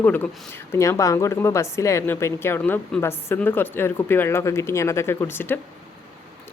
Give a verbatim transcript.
കൊടുക്കും. അപ്പോൾ ഞാൻ ബാങ്ക് കൊടുക്കുമ്പോൾ ബസ്സിലായിരുന്നു. അപ്പോൾ എനിക്ക് അവിടുന്ന് ബസ്സിൽ നിന്ന് കുറച്ച് ഒരു കുപ്പി വെള്ളമൊക്കെ കിട്ടി. ഞാനതൊക്കെ കുടിച്ചിട്ട്